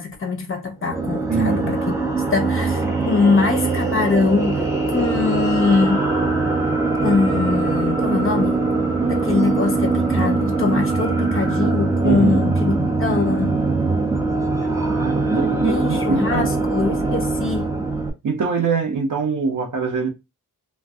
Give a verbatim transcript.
basicamente vatapá com caldo, para quem gosta, com mais camarão, com, com como é o nome? Daquele negócio que é picado, de tomate todo picadinho, com pimentão. E aí, churrasco, eu esqueci. Então ele é, então o acarajé